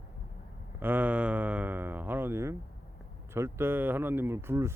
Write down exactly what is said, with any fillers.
에, 하나님 절대 하나님을 부를 수